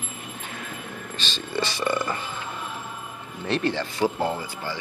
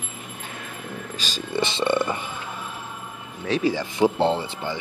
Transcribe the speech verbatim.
Let me see this. Uh, maybe that football that's by the